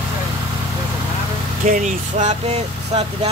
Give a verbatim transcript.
Can you slap it? Slap it out?